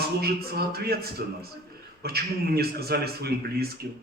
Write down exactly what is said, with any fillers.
служит соответственность. Почему мы не сказали своим близким?